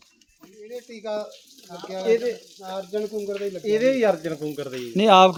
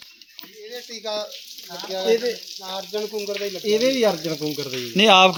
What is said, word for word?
ਇਹਦੇ ਟੀਕਾ ਲੱਗਿਆ ਇਹਦੇ ਅਰਜਨ ਕੁੰਗਰ ਦਾ ਹੀ ਲੱਗਿਆ ਇਹਦੇ ਵੀ ਅਰਜਨ ਕੁੰਗਰ ਦਾ ਹੀ ਨਹੀਂ ਆਪ